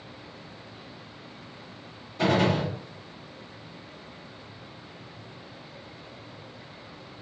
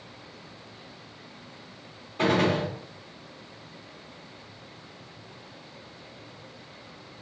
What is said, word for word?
(no speech)